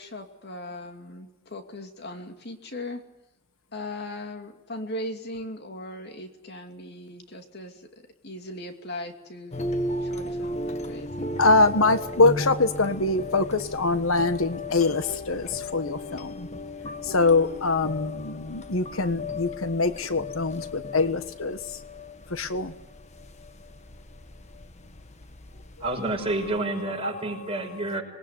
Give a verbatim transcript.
workshop um, focused on feature uh, fundraising, or it can be just as easily applied to short-term fundraising? Uh, my workshop is going to be focused on landing A-listers for your film. So um, you can you can make short films with A-listers for sure. I was going to say, Joanne, that I think that your